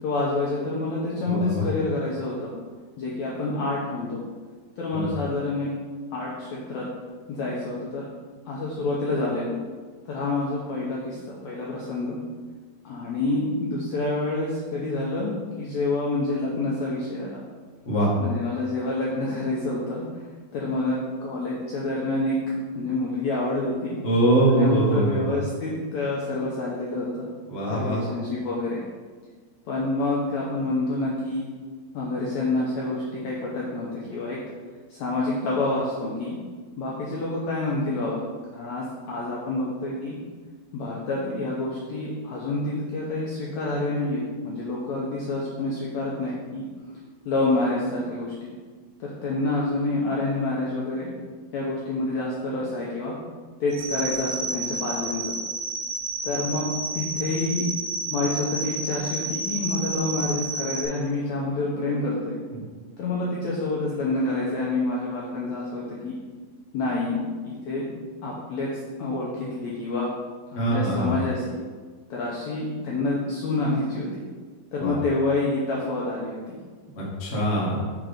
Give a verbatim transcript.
तो वाजवायचा तर मला त्याच्यामध्येच करिअर करायचं होतं, जे की आपण आर्ट म्हणतो. तर मला साधारण एक आर्ट क्षेत्रात जायचं होतं. तर असं सुरुवातीला झालेलं. तर हा माझा पहिला किस्सा, पहिला प्रसंग. आणि दुसऱ्या वेळेस कधी झालं, की जेव्हा म्हणजे लग्नाचा विषय आला. वाह! म्हणजे मला जेव्हा लग्न करायचं होतं, तर मला कॉलेजच्या दरम्यान एक म्हणजे मुलगी आवडत होती. ओह! हो, हो, हो. व्यवस्थित अ, सर्व चाललेलं होतं, वाह! वाह! रिलेशनशिप वगैरे. पण मग आपण म्हणतो ना, की अ, घरच्यांना अशा गोष्टी काही पटत नव्हत्या किंवा एक सामाजिक दबाव असतो, की बाकीचे लोकं काय म्हणतील बाबा? कारण आज आज आपण बघतोय, की भारतात या गोष्टी अजून तितक्या काही स्वीकारार्ह नाहीये. म्हणजे लोकं अगदी सहजपणे स्वीकारत नाहीत, की लव्ह मॅरेजसारख्या गोष्टी. तर त्यांना अजूनही अरेंज मॅरेज वगैरे या गोष्टींमध्ये जास्त रस आहे किंवा तेच करायचं असतं त्यांच्या पाल्यांचं. तर मग तिथेही माझी स्वतःची इच्छा अशी होती, की मला लव्ह मॅरेजच करायचं आहे आणि मी ज्या मुलीवर प्रेम करतोय, तर मला तिच्यासोबतच लग्न करायचं आहे. आणि माझ्या पालकांचं असं होतं, की नाही, इथे आपल्याच ओळखीतली किंवा आपल्या हां, हां. समाजाची तर अशी त्यांना सून आणायची होती. तर मग वाह! तेव्हाही ही तफावत आली होती. अच्छा.